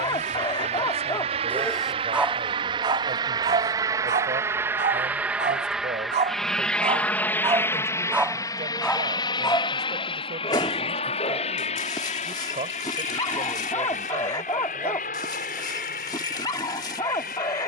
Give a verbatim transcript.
Cost